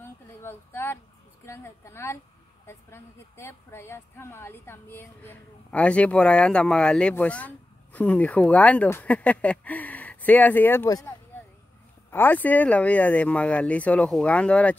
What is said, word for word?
Que les va a gustar, suscríbanse al canal, esperando que esté por allá está Magali también viendo. Ah, sí, por allá anda Magali, pues jugando. Sí, así es, pues. Ah, sí, es la vida de Magali, solo jugando ahora.